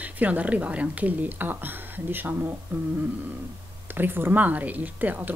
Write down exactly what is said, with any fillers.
fino ad arrivare anche lì a, diciamo, um, riformare il teatro